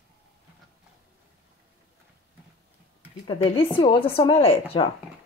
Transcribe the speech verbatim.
Fica delicioso esse omelete, ó.